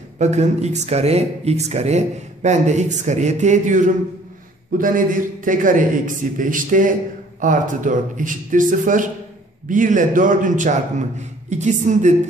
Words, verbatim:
Bakın x kare, x kare. Ben de x kareye t diyorum. Bu da nedir? T kare eksi beş t artı dört eşittir sıfır. bir ile dördün çarpımı. İkisini de